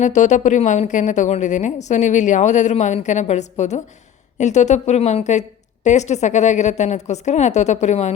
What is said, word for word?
ನಾನು ತೋತಾಪುರಿ ಮಾವಿನಕಾಯಿನ ತೊಗೊಂಡಿದ್ದೀನಿ. ಸೊ ನೀವು ಇಲ್ಲಿ ಯಾವುದಾದ್ರೂ ಮಾವಿನಕಾಯಿನ ಬಳಸ್ಬೋದು. ಇಲ್ಲಿ ತೋತಾಪುರಿ ಮಾವಿನಕಾಯಿ ಟೇಸ್ಟ್ ಸಖತ್ತಾಗಿರುತ್ತೆ ಅನ್ನೋದಕ್ಕೋಸ್ಕರ ನಾನು ತೋತಾಪುರಿ ಮಾವಿನ